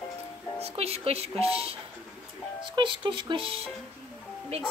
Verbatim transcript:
Squish, squish, squish. Squish, squish, squish. Big